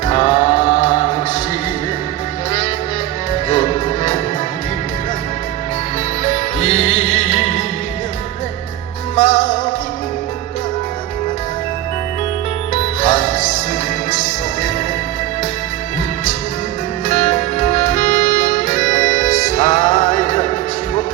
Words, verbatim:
당신의 눈물이란 이별의 마음인가 한숨 속에 웃지